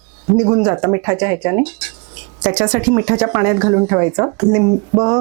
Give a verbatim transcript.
निघून जातं मिठाच्या ह्याच्याने. त्याच्यासाठी मिठाच्या पाण्यात घालून ठेवायचं. लिंब